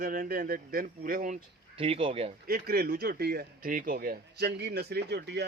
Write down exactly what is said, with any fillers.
ਰਹਿੰਦੇ ਆਂਦੇ ਦਿਨ ਪੂਰੇ ਹੋਣ ਚ ਠੀਕ ਹੋ ਗਿਆ। ਇਹ ਘਰੇਲੂ ਝੋਟੀ ਹੈ, ਠੀਕ ਹੋ ਗਿਆ। ਚੰਗੀ ਨਸਲੀ ਝੋਟੀ ਹੈ।